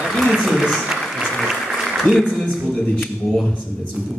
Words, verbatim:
因此，因此，福德的直播正在速度。